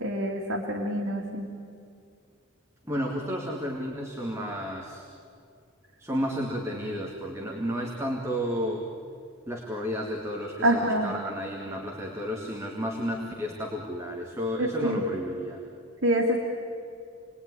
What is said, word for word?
eh, San Fermín o así. Bueno, justo los Sanfermines son más, son más entretenidos, porque no, no es tanto las corridas de toros que ah, se descargan ahí en una plaza de toros, sino es más una fiesta popular. Eso, eso no lo prohibiría. Sí, es